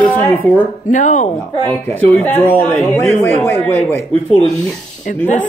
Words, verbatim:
this one before? No. no. Okay. So we've drawn a new one. Wait, wait, wait, wait, wait. We pulled a new.